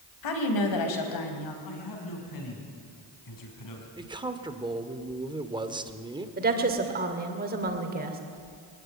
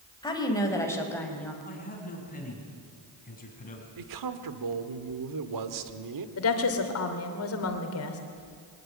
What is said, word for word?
How do you know that I shall die in the opera? I have no penny, answered Pinocchio. A comfortable move it was to me. The Duchess of Almain was among the guests.